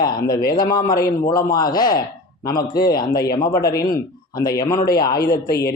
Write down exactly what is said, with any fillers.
அந்த வேதமாமரையின் மூலமாக நமக்கு அந்த யமபடரின் அந்த யமனுடைய ஆயுதத்தை